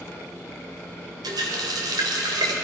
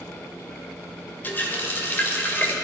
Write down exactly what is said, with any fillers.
(no speech)